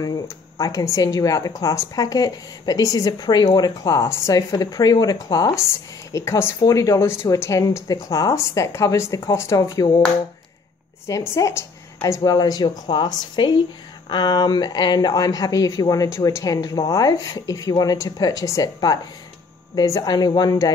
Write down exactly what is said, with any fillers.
I can send you out the class packet, but this is a pre-order class. So for the pre-order class, it costs forty dollars to attend the class. That covers the cost of your stamp set as well as your class fee. Um, and I'm happy if you wanted to attend live, if you wanted to purchase it, but there's only one day